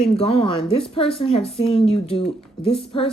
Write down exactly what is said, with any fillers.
Gone. This person have seen you do this person